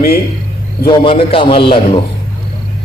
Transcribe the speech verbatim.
मी जोमानं कामाला लागलो.